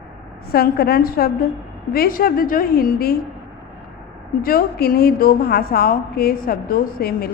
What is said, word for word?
संकरण शब्द वे शब्द जो हिंदी जो किन्हीं दो भाषाओं के शब्दों से मिल